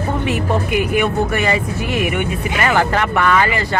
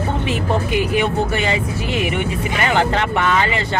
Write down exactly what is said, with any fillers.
por mim, porque eu vou ganhar esse dinheiro. Eu disse pra ela, trabalha já.